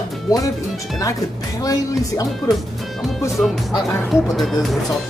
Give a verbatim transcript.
one of each, and I could plainly see. I'm gonna put a, I'm gonna put some. I, I hope that it's on